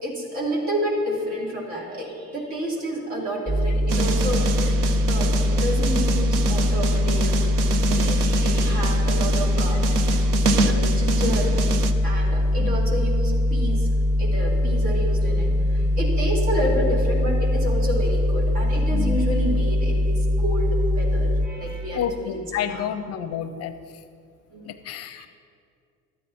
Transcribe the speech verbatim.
It's a little bit different from that. Like, the taste is a lot different. It also uh, doesn't use most of the potatoes. It have a lot of uh, ginger, and it also use peas. It uh, peas are used in it. It tastes a little bit different, but it is also very good, and it is usually made in this cold weather like we are Okay, experiencing I now. don't know about that.